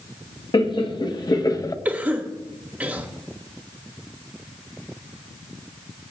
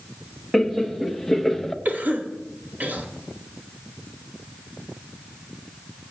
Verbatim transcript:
(no speech)